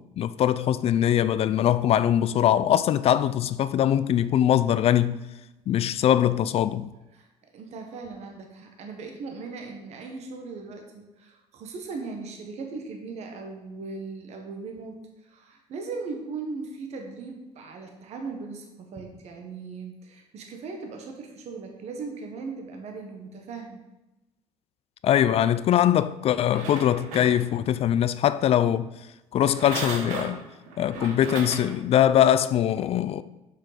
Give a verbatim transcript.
نفترض حسن النية بدل ما نحكم عليهم بسرعة، وأصلا التعدد الثقافي ده ممكن يكون مصدر غني مش سبب للتصادم. انت فعلا عندك حق، انا بقيت مؤمنة ان اي شغل دلوقتي، خصوصا يعني الشركات الكبيرة او ال او الريموت، لازم يكون في تدريب على التعامل بين الثقافات. يعني مش كفاية تبقى شاطر في شغلك، لازم كمان تبقى مرن ومتفاهم. أيوة، يعني تكون عندك آه، قدرة تتكيف وتفهم الناس حتى لو كروس كالتشر كومبيتنس، ده بقى اسمه